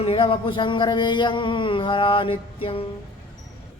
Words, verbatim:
నిరవపు శంకరవేయం హరా నిత్యం